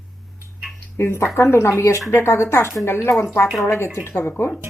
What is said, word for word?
ಇದನ್ನು ತಗೊಂಡು ನಮಗೆ ಎಷ್ಟು ಬೇಕಾಗುತ್ತೋ ಅಷ್ಟನ್ನೆಲ್ಲ ಒಂದು ಪಾತ್ರೆ ಒಳಗೆ ಎತ್ತಿಟ್ಕೋಬೇಕು.